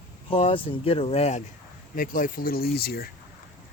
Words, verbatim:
pause and get a rag. Make life a little easier.